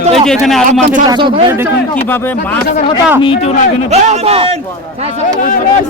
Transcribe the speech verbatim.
এই যে এখানে আরো মাছের দেখুন কিভাবে মাছ মিনিটও লাগে না।